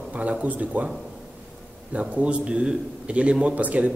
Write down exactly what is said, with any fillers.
Par la cause de quoi? La cause de... Elle est morte parce qu'il y avait